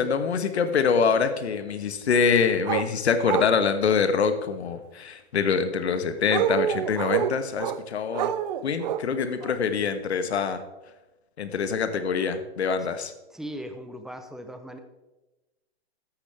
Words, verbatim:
música, pero ahora que me hiciste, me hiciste acordar hablando de rock como de lo, entre los setenta, ochenta y noventa, ¿has escuchado Queen? Creo que es mi preferida entre esa, entre esa categoría de bandas. Sí, es un grupazo de todas maneras.